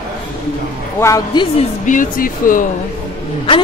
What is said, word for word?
Wow, this is beautiful. And